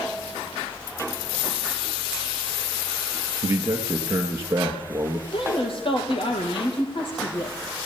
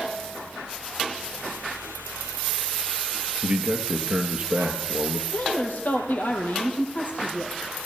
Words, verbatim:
The detective turned his back while the... Sailors don't be irony. You can trust it yet.